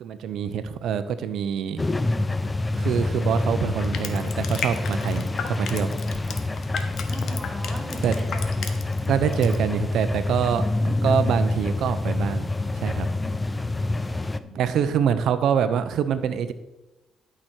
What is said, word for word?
คือมันจะมีเฮดเออก็จะมีคือคือบอสเขาเป็นคนไทยนะแต่เขาชอบมาไทยก็มาเที่ยวแต่ก็ได้เจอกันอยู่แต่แต่ก็ก็บางทีก็ออกไปบ้างใช่ครับแต่คือคือเหมือนเขาก็แบบว่าคือมันเป็นเอ